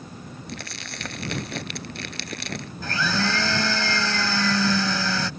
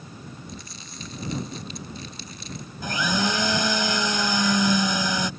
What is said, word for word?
(no speech)